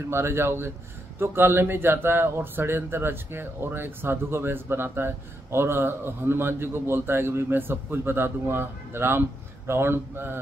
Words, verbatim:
मारे जाओगे। तो काल में जाता है और षड्यंत्र रच के और एक साधु का वेश बनाता है और हनुमान जी को बोलता है कि भाई मैं सब कुछ बता दूंगा। राम रावण